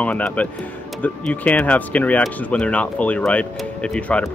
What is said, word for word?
on that, but the, you can have skin reactions when they're not fully ripe if you try to